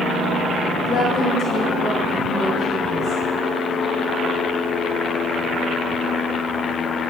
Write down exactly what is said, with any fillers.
Welcome to Newport, New Keys.